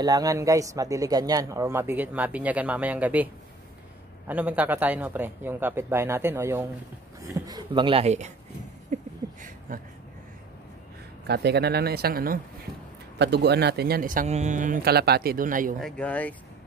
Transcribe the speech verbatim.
Kailangan guys, madiligan yan or mabinyagan mamayang gabi. Ano man kakatayin mo pre? Yung kapitbahay natin o yung ibang lahi? Kate ka na lang ng isang ano, patuguan natin yan, isang kalapati doon ayo. Hi guys,